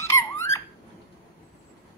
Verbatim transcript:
(no speech)